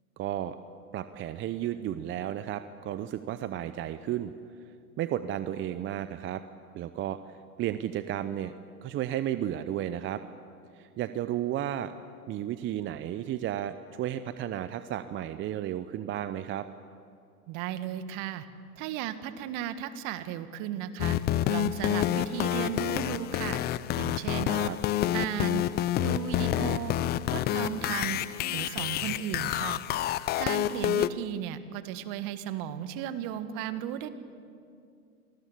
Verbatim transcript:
ก็ปรับแผนให้ยืดหยุ่นแล้วนะครับก็รู้สึกว่าสบายใจขึ้นไม่กดดันตัวเองมากนะครับแล้วก็เปลี่ยนกิจกรรมเนี่ยก็ช่วยให้ไม่เบื่อด้วยนะครับอยากจะรู้ว่ามีวิธีไหนที่จะช่วยให้พัฒนาทักษะใหม่ได้เร็วขึ้นบ้างไหมครับได้เลยค่ะ ถ้าอยากพัฒนาทักษะเร็วขึ้นนะคะ ลองสลับวิธีเรียนรู้ดูค่ะอย่างเช่นครับอ่านดูวิดีโอทดลองทำหรือสอนคนอื่นค่ะการเปลี่ยนวิธีเนี่ยก็จะช่วยให้สมองเชื่อมโยงความรู้ได้